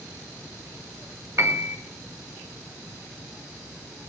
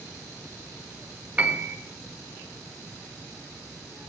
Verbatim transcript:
(no speech)